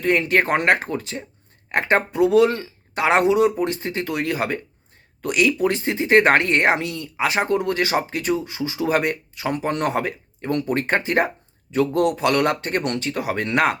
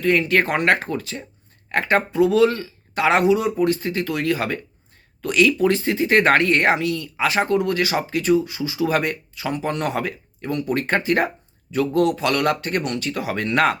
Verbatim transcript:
NTA conduct করছে, একটা প্রবল তাড়াহুড়োর পরিস্থিতি তৈরি হবে। তো এই পরিস্থিতিতে দাঁড়িয়ে আমি আশা করব যে সব কিছু সুষ্ঠুভাবে সম্পন্ন হবে এবং পরীক্ষার্থীরা যোগ্য ফললাভ থেকে বঞ্চিত হবেন না।